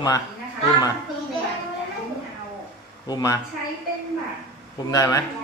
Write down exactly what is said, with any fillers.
มาอุ้มมาอุ้มมาใช้เป็นแบบอุ้มได้ไหม